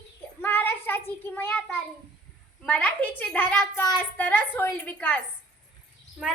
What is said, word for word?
महाराष्ट्राची किमया तारी, मराठीची धरा कास तरच होईल विकास.